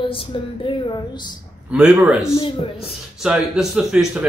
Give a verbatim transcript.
was Maburos. Mubaras. Mubaras. So this is the first of our